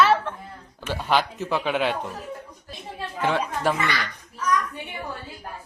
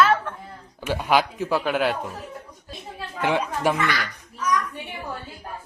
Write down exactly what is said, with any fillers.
अबे हाथ क्यों पकड़ रहा है तू? तेरा दम नहीं है।